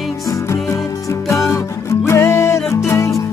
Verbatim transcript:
(no speech)